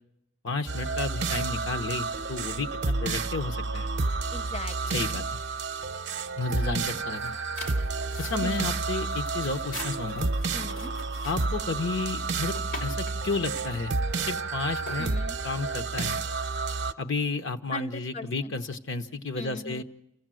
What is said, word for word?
पाँच मिनट का भी टाइम निकाल ले, तो वो भी कितना प्रोडक्टिव हो सकता है। एग्ज़ैक्टली। सही बात है, मुझे जान के अच्छा लगा। अच्छा मैं आपसे एक चीज़ और पूछना चाहूँगा, हुँ, आपको कभी मतलब ऐसा क्यों लगता है कि पाँच मिनट हुँ, काम करता है? अभी आप मान लीजिए कभी हंड्रेड परसेंट। कंसिस्टेंसी की वजह हुँ, से हुँ।